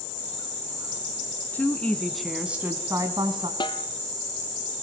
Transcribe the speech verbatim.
Two easy chairs stood side by side.